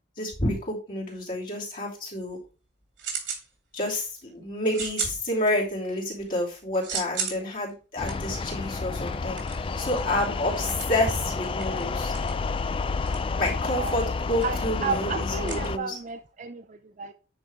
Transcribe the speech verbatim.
This pre-cooked noodles that you just have to just maybe simmer it in a little bit of water and then add add this chili sauce on top. So I'm obsessed with noodles. My comfort I, go-to meal I've is actually never noodles. met anybody like